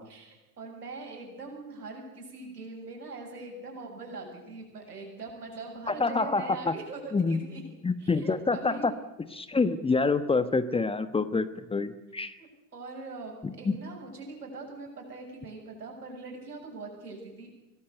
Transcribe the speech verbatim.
और मैं एकदम हर किसी गेम में ना ऐसे एकदम अव्वल आती थी, ब एकदम मतलब हर जगह मैं आगे होती थी। कभी यार वो परफेक्ट है यार, परफेक्ट है भाई। और अ, एक ना मुझे नहीं पता तुम्हें पता है कि नहीं पता, पर लड़कियां तो बहुत खेलती थी।